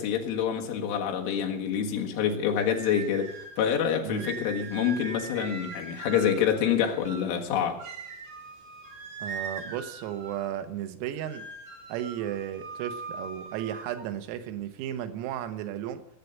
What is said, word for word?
اساسيات اللغه، مثلا اللغه العربيه، انجليزي، مش عارف ايه وحاجات زي كده. فايه رايك في الفكره دي؟ ممكن مثلا يعني حاجه زي كده تنجح ولا صعب؟ آه بص، هو نسبيا اي طفل او اي حد، انا شايف ان في مجموعة من العلوم